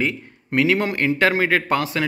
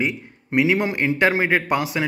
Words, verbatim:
minimum intermediate pass